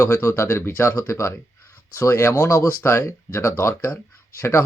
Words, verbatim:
হয়তো তাদের বিচার হতে পারে। সো এমন অবস্থায় যেটা দরকার সেটা